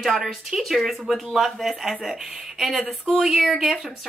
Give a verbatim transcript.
daughter's teachers would love this as a end of the school year gift. I'm starting